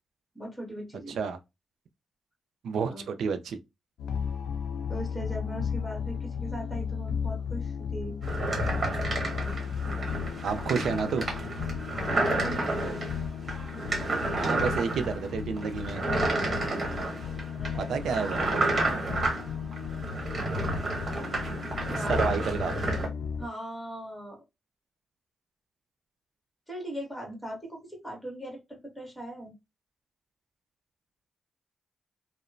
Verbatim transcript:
बहुत छोटी बच्ची थी अच्छा। वो। बहुत हाँ। छोटी बच्ची। तो इसलिए जब मैं उसके बाद फिर किसी के साथ आई तो मैं बहुत खुश थी। आप खुश है ना तू? हाँ बस एक ही दर्द है तेरी जिंदगी में। पता क्या है वो? सर्वाइकल का। हाँ। चल ठीक है, एक बात बता, तेरे को किसी कार्टून कैरेक्टर पे क्रश आया है?